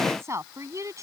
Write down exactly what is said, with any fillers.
itself for you to